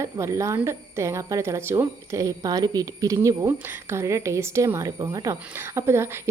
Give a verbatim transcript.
വല്ലാണ്ട് തേങ്ങാപ്പാൽ തിളച്ചു പോവും, പാൽ പിരിഞ്ഞു പോവും, കറിയുടെ ടേസ്റ്റേ മാറിപ്പോവും കേട്ടോ. അപ്പോൾ ഇതാ